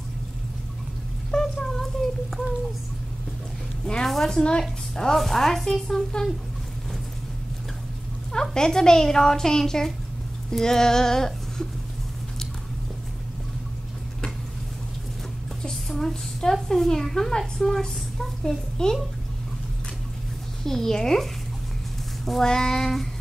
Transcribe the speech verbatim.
That's all my baby clothes. Now what's next? Oh, I see something. Oh, it's a baby doll changer. Yeah. There's so much stuff in here. How much more stuff is in here? Well.